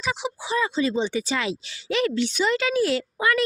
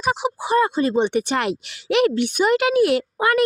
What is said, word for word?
খোলাখুলি বলতে চাই। এই বিষয়টা নিয়ে অনেক